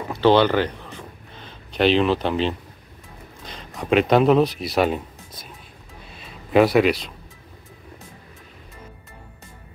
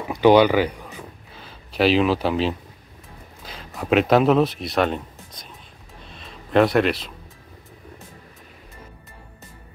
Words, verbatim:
todo alrededor, que hay uno también. Apretándolos y salen. Sí. Voy a hacer eso.